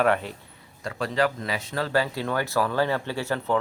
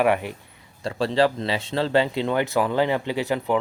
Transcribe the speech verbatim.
आहे. तर Punjab national bank invites online application for